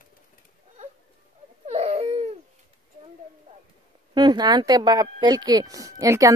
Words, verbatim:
hmm, antes va el que, el que